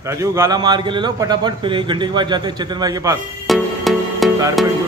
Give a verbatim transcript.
राजू गाला मार के ले लो फटाफट, फिर एक घंटे के बाद जाते हैं चेतन भाई के पास। कारपेट